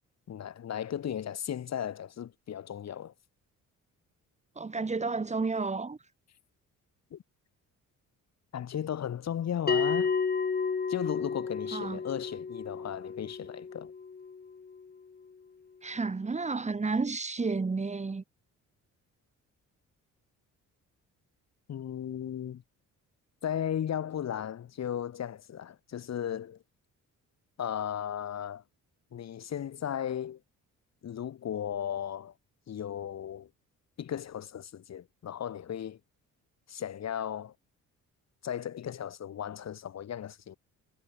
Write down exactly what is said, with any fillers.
哪哪一个对你来讲，现在来讲是比较重要的？我感觉都很重要哦。感觉都很重要啊。就如如果跟你选的啊，二选一的话，你会选哪一个？哈，很难选呢。嗯，再要不然就这样子啊，就是呃，你现在如果有一个小时的时间，然后你会想要在这一个小时完成什么样的事情？